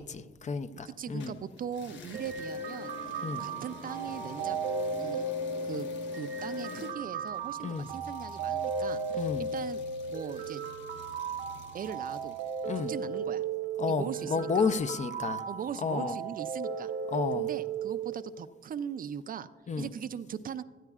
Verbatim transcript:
있지. 그러니까. 그치. 그러니까 음. 보통 밀에 비하면 음. 같은 땅의 면적, 그, 그 땅의 크기에서 훨씬 더 음. 생산량이 많으니까 음. 일단 뭐 이제 애를 낳아도 음. 죽진 않는 거야. 어, 먹을 수 있으니까. 뭐, 먹을 수 있으니까. 어, 먹을 수, 어. 먹을 수 있는 게 있으니까. 어. 근데 그것보다도 더 큰 이유가 음. 이제 그게 좀 좋다는